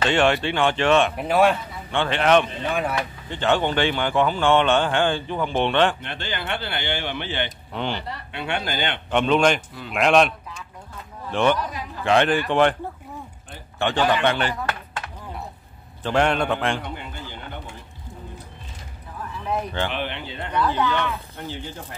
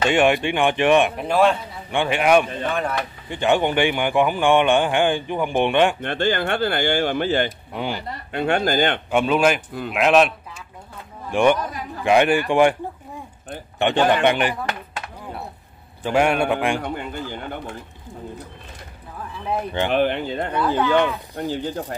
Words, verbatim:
Tỷ ơi, Tỷ no chưa? Anh no. No thiệt không? No rồi. Chứ chở con đi mà con không no là hả chú không buồn đó. Nè Tỷ ăn hết cái này rồi mới về. Ừ. Ăn hết này nha. Ôm luôn đi. Ừ. Lẹ lên. Được. Gửi đi cô ơi. Chở cho tập ăn đi. Cho bé nó tập ăn. Không ăn cái gì nó đói bụng. Ăn đi. Ừ, ăn gì đó, ăn nhiều vô, ăn nhiều vô cho khỏe.